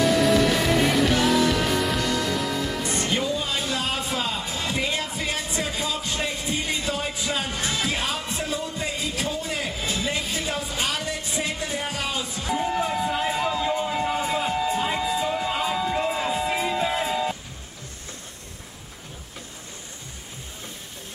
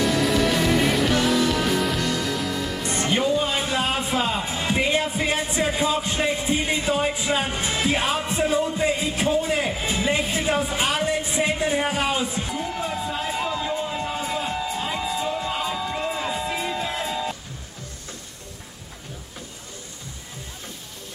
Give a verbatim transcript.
Johann Lafer, der Fernsehkoch schlechthin in Deutschland, die absolute Ikone, lächelt aus allen Sendern heraus. Super Zeit von Johann Lafer, eins null acht null sieben.